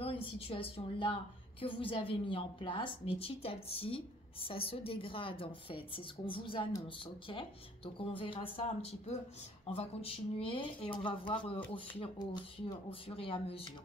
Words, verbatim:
dans une situation là que vous avez mis en place, mais petit à petit, ça se dégrade en fait. C'est ce qu'on vous annonce, ok? Donc on verra ça un petit peu. On va continuer et on va voir euh, au, fur, au, fur, au fur et à mesure.